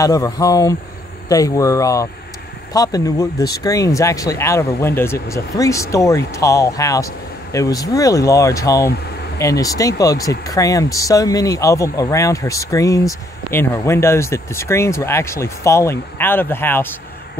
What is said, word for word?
out of her home. They were uh, popping the, the screens actually out of her windows. It was a three-story tall house. It was a really large home, and the stink bugs had crammed so many of them around her screens in her windows that the screens were actually falling out of the house